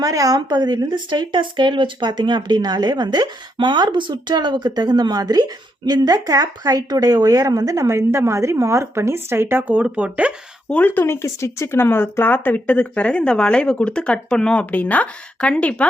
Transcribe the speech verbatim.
மாதிரி ஆம் பகுதியிலேருந்து ஸ்ட்ரைட்டாக ஸ்கேல் வச்சு பார்த்தீங்க அப்படின்னாலே வந்து மார்பு சுற்றளவுக்கு தகுந்த மாதிரி இந்த கேப் ஹைட்டுடைய உயரம் வந்து நம்ம இந்த மாதிரி மார்க் பண்ணி ஸ்ட்ரைட்டாக கோடு போட்டு உள் துணிக்கு ஸ்டிச்சுக்கு நம்ம கிளாத்தை விட்டதுக்கு பிறகு இந்த வளைவை கொடுத்து கட் பண்ணோம் அப்படின்னா கண்டிப்பாக